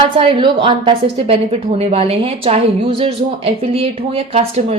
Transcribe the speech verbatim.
बहुत सारे लोग ऑन पैसिव से बेनिफिट होने वाले हैं, चाहे यूजर्स हो, एफिलिएट हो या कस्टमर्स